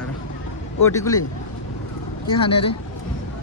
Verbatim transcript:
ओ टिकुली के खाने रे